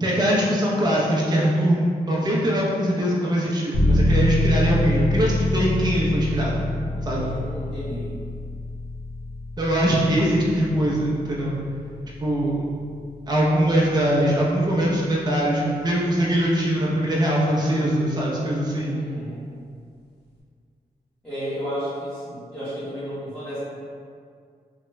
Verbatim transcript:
pegar a discussão clássica de que Arthur, noventa e nove por cento de certeza que não vai existir, mas é que ele é inspirado em alguém. Eu queria saber em quem ele foi inspirado, sabe? Então eu acho que esse tipo de coisa, entendeu? Tipo, algumas das, alguns momentos documentários, mesmo com sangue guilhotina na primeira real francesa, sabe? As coisas assim. É, eu acho que sim. Eu acho que também não vou nessa.